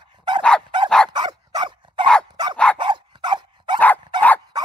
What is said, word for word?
(no speech)